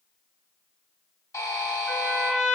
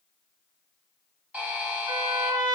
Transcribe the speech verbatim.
(no speech)